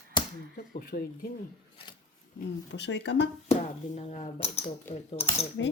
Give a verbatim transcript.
Ito, pusoy din eh. Mm, pusoy kamak. Sabi na nga ba ito, ito, ito.